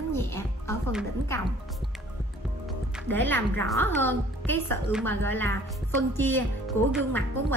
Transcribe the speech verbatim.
nhẹ ở phần đỉnh còng để làm rõ hơn cái sự mà gọi là phân chia của gương mặt của mình.